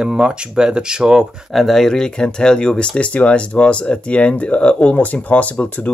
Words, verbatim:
a much better job. And I really can tell you, with this device, it was at the end uh, almost impossible to do